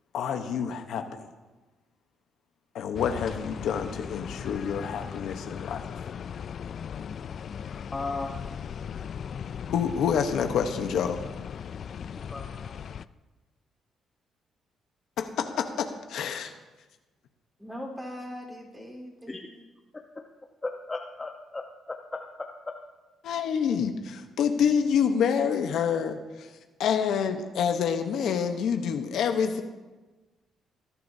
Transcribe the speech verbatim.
Are you happy? And what have you done to ensure your happiness in life? Uh, who, who asked that question, Joe? Nobody, baby. Right. But then you marry her, and as a man, you do everything